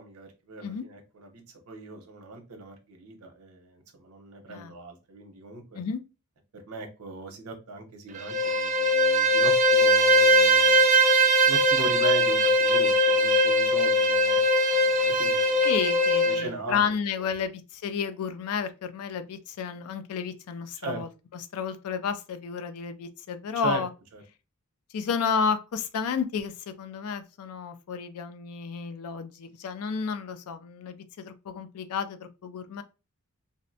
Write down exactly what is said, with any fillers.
Magari poi alla Mh-mh. fine, ecco, una pizza poi io sono un amante della margherita e insomma non ne Ah. prendo altre, quindi comunque, Mh-mh. ehm, per me, ecco, si tratta anche sicuramente di di un ottimo ehm, un ottimo rimedio, in qualche modo, per trovare un po' di soldi come, ecco, come alla fine Sì, sì, sì, mecenate. tranne quelle pizzerie gourmet, perché ormai le pizze hanno anche le pizze hanno Cer stravolto. Hanno stravolto le paste, figurati le pizze. Però Certo, cer ci sono accostamenti che secondo me sono fuori di ogni logic cioè non non lo so, mhmm, le pizze troppo complicate, troppo gourmet